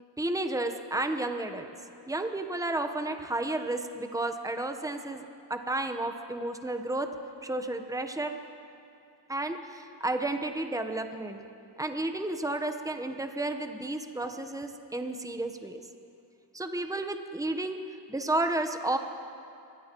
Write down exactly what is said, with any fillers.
Teenagers and young adults. Young people are often at higher risk because adolescence is a time of emotional growth, social pressure, and identity development. And eating disorders can interfere with these processes in serious ways. So, people with eating disorders